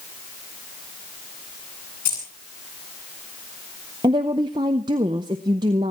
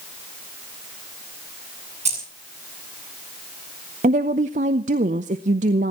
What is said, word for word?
And there will be fine doings if you do not.